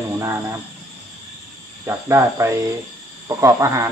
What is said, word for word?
หนูนานะครับอยากได้ไปประกอบอาหาร